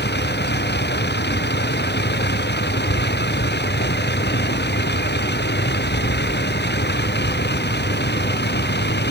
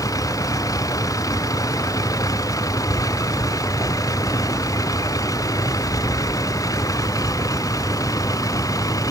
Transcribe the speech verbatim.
(no speech)